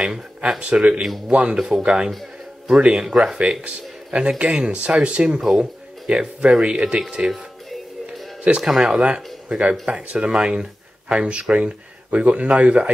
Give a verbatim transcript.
Absolutely wonderful game, brilliant graphics, and again so simple yet very addictive. So let's come out of that. We go back to the main home screen. We've got Nova